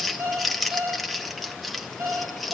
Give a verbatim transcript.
(no speech)